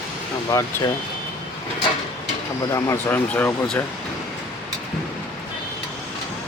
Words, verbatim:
આ ભાગ છે, આ બધા અમારા સ્વયંસેવકો છે.